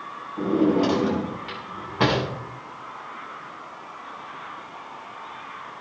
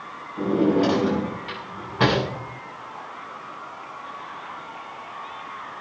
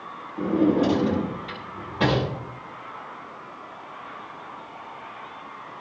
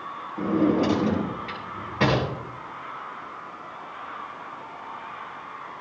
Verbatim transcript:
(no speech)